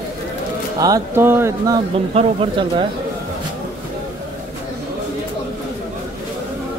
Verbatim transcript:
आज तो इतना बम्पर ऑफर चल रहा है।